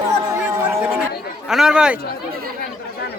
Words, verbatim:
আনোয়ার ভাই